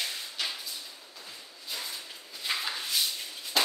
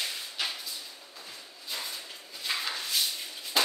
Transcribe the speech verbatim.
(no speech)